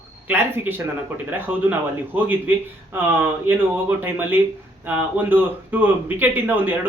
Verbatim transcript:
ಕ್ಲಾರಿಫಿಕೇಷನನ್ನು ಕೊಟ್ಟಿದ್ದಾರೆ. ಹೌದು, ನಾವು ಅಲ್ಲಿ ಹೋಗಿದ್ವಿ, ಏನು ಹೋಗೋ ಟೈಮಲ್ಲಿ ಒಂದು ಟೂ ವಿಕೆಟಿಂದ ಒಂದು ಎರಡು